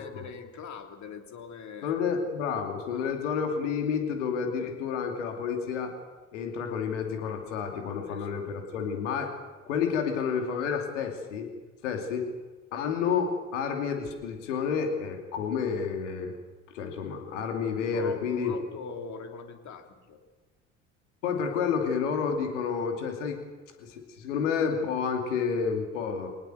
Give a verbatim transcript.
delle enclave, delle zone... Delle, bravo, sono delle zone off limit dove addirittura anche la polizia entra con i mezzi corazzati quando fanno le operazioni, ma quelli che abitano nelle favela stessi, stessi hanno armi a disposizione eh, come, cioè insomma, armi vere, quindi... autoregolamentati. Poi per quello che loro dicono, cioè sai, secondo me è un po' anche un po'